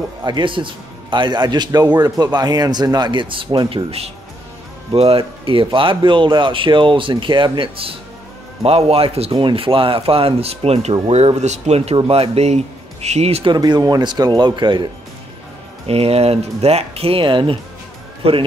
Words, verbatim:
I guess it's, I, I just know where to put my hands and not get splinters. But if I build out shelves and cabinets, my wife is going to fly, find the splinter. Wherever the splinter might be, she's going to be the one that's going to locate it. And that can put an